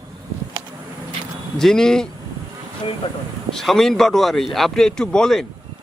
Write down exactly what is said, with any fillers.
যিনি শামীম পাটোয়ারি, আপনি একটু বলেন